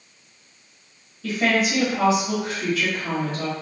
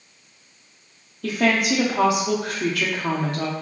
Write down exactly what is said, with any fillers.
He fancied a possible future commandant of